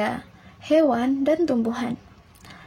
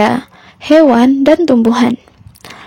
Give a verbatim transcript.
hewan dan tumbuhan.